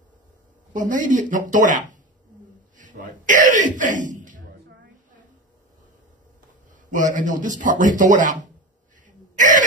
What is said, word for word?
Well, maybe, no, throw it out. Right. Anything. Right. Well, I know this part, right, throw it out.